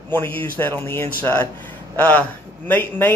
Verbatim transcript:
want to use that on the inside. Uh, may, may